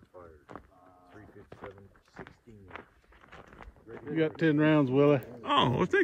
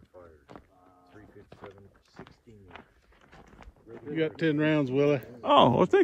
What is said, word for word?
three fifty-seven sixteen. You got ten rounds, Willie. Oh, well, thank